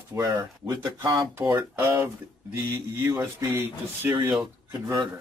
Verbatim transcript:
software with the COM port of the U S B to serial converter.